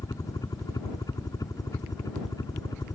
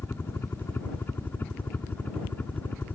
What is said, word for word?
(no speech)